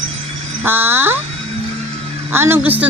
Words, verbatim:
Ha? Anong gusto